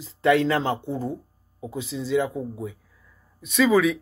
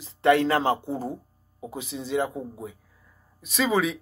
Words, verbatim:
talina makulu okusinziira ku ggwe. Si buli